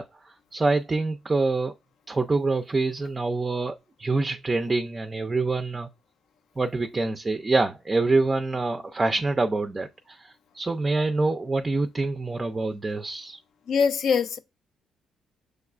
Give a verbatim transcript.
So I think uh, photography is now a huge trending, and everyone, uh, what we can say, yeah, everyone uh, passionate about that. So may I know what you think more about this? Yes, yes.